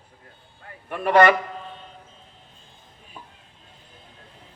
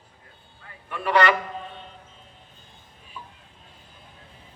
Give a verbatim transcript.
ধন্যবাদ।